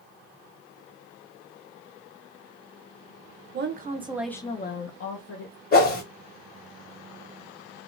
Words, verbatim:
One consolation alone offered it.